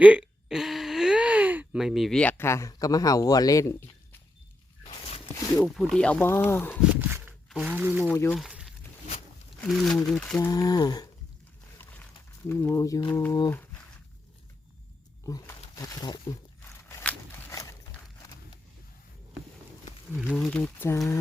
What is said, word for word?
ไม่มีเวียกค่ะก็มาเห่าวัวเล่นอยู่ผู้เดียวบ่อ๋อมีหมูอยู่มีหมูอยู่จ้ามีหมูอยู่ตัดไปมีหมูอยู่จ้า